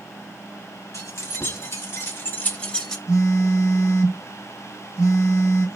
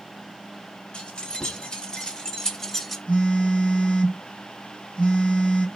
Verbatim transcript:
Mm-hmm.